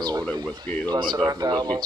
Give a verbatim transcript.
Hola, was geht? Oh mein Gott,